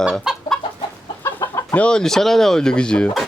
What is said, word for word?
Ne oldu? Sana ne oldu kızım?